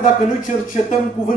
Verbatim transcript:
Dacă noi cercetăm cuvântul